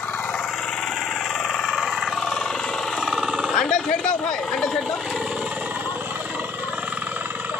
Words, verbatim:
अंडा छेड़ दो भाई, अंडा छेड़ दो।